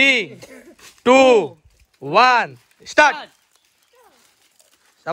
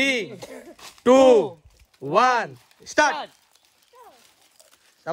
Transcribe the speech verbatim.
Three, two, one, start.